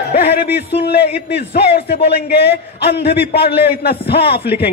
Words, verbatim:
बहरे भी सुन ले इतनी जोर से बोलेंगे, अंधे भी पढ़ ले इतना साफ लिखेंगे।